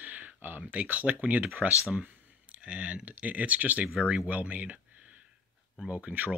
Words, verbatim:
Um, they click when you depress them, and it's just a very well-made remote control.